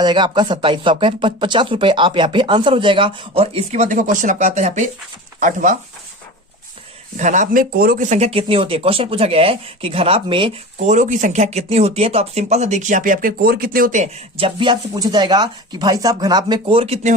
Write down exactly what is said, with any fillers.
जाएगा आपका सत्ताईस सौ, आपका पचास रुपए आप यहाँ पे आंसर हो जाएगा। और इसके बाद देखो क्वेश्चन आपका आता है यहाँ पे आठवां, घनाभ में कोरों की संख्या कितनी होती है। क्वेश्चन पूछा गया है कि घनाभ में कोरों की संख्या कितनी होती है। तो आप सिंपल सा देखिए यहाँ पे आपके कोर कितने होते हैं। जब भी आपसे पूछा जाएगा कि भाई साहब घनाभ में कोर कितने